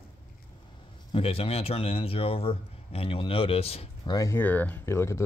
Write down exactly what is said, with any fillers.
Okay, so I'm going to turn the integer over, and you'll notice right here, if you look at the